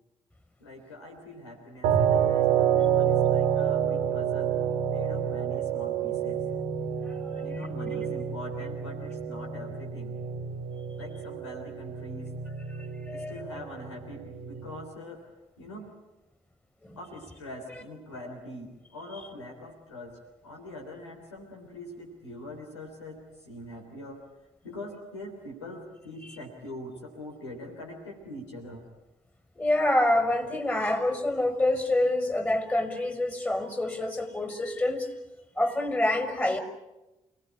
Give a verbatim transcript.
Like uh, I feel happiness in the festival ritual is like a big puzzle made of many small pieces. And you know, money is important, but it's not everything. Like some wealthy countries still have unhappy because uh, you know of stress, inequality, or of lack of trust. On the other hand, some countries with fewer resources seem happier because their people feel secure, supported, and connected to each other. Yeah, one thing I have also noticed is uh, that countries with strong social support systems often rank higher